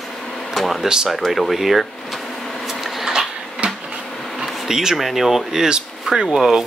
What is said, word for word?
one on this side right over here. The user manual is pretty well